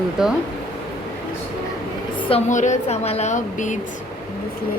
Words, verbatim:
होतं. समोरच आम्हाला बीच दिसले.